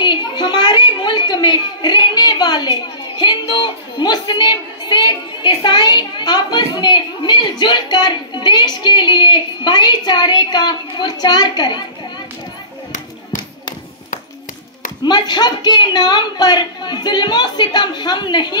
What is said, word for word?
हमारे मुल्क में रहने वाले हिंदू, मुस्लिम, सिख, ईसाई आपस में मिलजुल कर देश के लिए भाईचारे का प्रचार करें। मजहब के नाम पर जुल्मों सितम हम नहीं